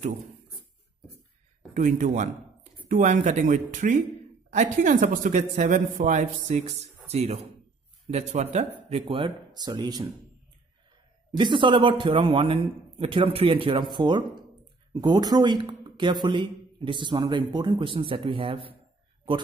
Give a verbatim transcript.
two. two into one. two I am cutting with three. I think I'm supposed to get seven five six zero. That's what the required solution. This is all about theorem one and uh, theorem three and theorem four. Go through it carefully. This is one of the important questions that we have.